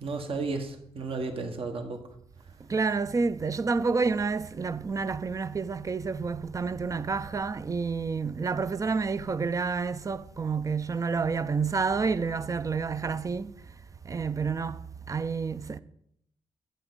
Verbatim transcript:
No sabías, no lo había pensado tampoco. Claro, sí, yo tampoco, y una vez la, una de las primeras piezas que hice fue justamente una caja y la profesora me dijo que le haga eso, como que yo no lo había pensado y lo iba a hacer, lo iba a dejar así, eh, pero no, ahí... Se,